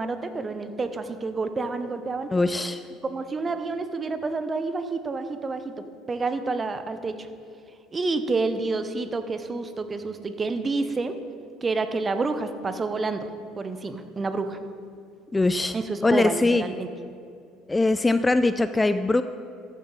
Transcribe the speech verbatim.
camarote, pero en el techo, así que golpeaban y golpeaban. Uy. Como si un avión estuviera pasando ahí bajito, bajito, bajito, pegadito a la, al techo. Y que el Didosito, qué susto, qué susto. Y que él dice que era que la bruja pasó volando por encima, una bruja. Uy. En su escoba, ole, sí. Eh, siempre han dicho que hay brujas